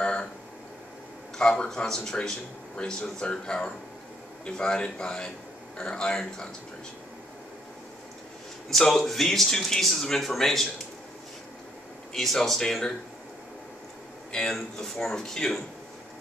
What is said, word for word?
our copper concentration raised to the third power divided by our iron concentration. And so these two pieces of information, E cell standard and the form of Q,